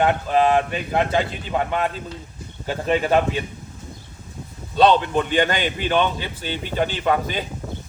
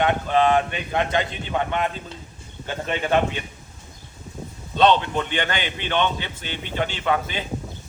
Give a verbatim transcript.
การในการใช้ชีวิตที่ผ่านมาที่มึงเคยกระทำผิดเล่าเป็นบทเรียนให้พี่น้อง เอฟ ซี พี่จอห์นนี่ฟังสิ